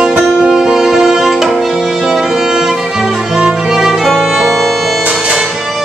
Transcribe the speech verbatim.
(no speech)